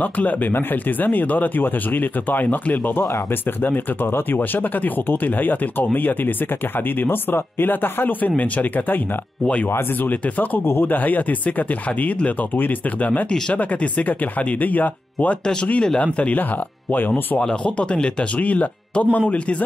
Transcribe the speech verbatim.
نقل بمنح التزام إدارة وتشغيل قطاع نقل البضائع باستخدام قطارات وشبكة خطوط الهيئة القومية لسكك حديد مصر إلى تحالف من شركتين. ويعزز الاتفاق جهود هيئة السكة الحديد لتطوير استخدامات شبكة السكك الحديدية والتشغيل الأمثل لها، وينص على خطة للتشغيل تضمن الالتزام